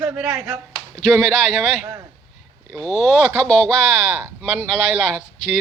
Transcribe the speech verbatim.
ช่วยไม่ได้ครับช่วยไม่ได้ใช่ไหมโอ้เขาบอกว่ามันอะไรล่ะฉีด